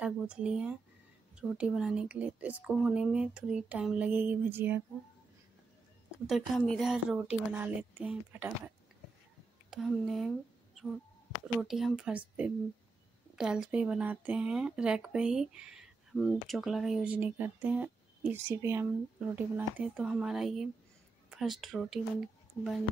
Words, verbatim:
आटा गूँथ लिए हैं रोटी बनाने के लिए। तो इसको होने में थोड़ी टाइम लगेगी भुजिया को। तब तक हम इधर रोटी बना लेते हैं फटाफट। तो हमने रो, रोटी हम फर्श पे टाइल्स पे ही बनाते हैं, रैक पे ही, हम चोकला का यूज नहीं करते हैं, इसी पे हम रोटी बनाते हैं। तो हमारा ये फर्स्ट रोटी बन बन